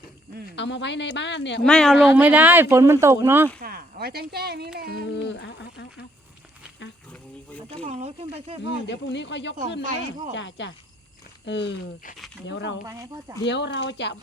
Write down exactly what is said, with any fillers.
เอามาไว้ในบ้านเนี่ยไม่เอาลงไม่ได้ฝนมันตกเนาะค่ะเอาไว้แจ้งๆนี่แหละเออเอาเอาเอาเอาเจ้าของรถขึ้นไปช่วยพ่อเดี๋ยวพรุ่งนี้ค่อยยกขึ้นนะจ้าจ้าเออเดี๋ยวเราเดี๋ยวเราจะ